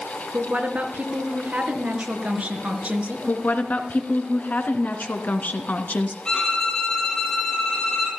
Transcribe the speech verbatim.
But what about people who haven't natural gumption options? But what about people who haven't natural gumption options?